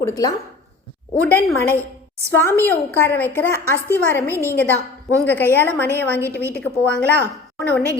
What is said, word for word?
கொடுக்கலாம். உடன் மனை, சுவாமியை உட்கார வைக்கிற அஸ்திவாரமே நீங்கள் தான். உங்கள் கையால் மனையை வாங்கிட்டு வீட்டுக்கு போவாங்களா? போன உடனே